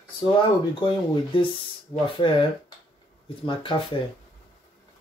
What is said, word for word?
So I will be going with this waffle with my cafe.